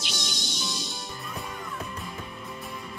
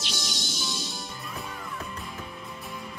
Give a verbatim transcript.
(no speech)